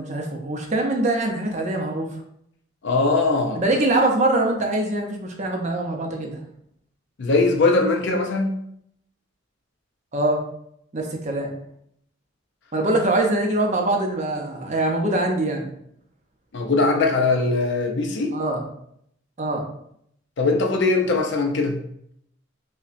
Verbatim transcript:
مش عارف وش كلام من ده، يعني حاجات عاديه معروفه. اه يبقى نيجي نلعبها في مره لو انت عايز، يعني مفيش مشكله نقعد نلعبها مع بعض كده. زي سبايدر مان كده مثلا. اه نفس الكلام. ما انا بقول لك لو عايز نيجي نقعد مع بعض نبقى يعني موجوده عندي يعني. موجودة عندك على البي سي؟ اه اه. طب انت فاضي امتى مثلا كده؟